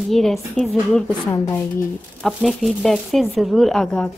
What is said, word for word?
ये रेसिपी ज़रूर पसंद आएगी। अपने फीडबैक से ज़रूर आगाह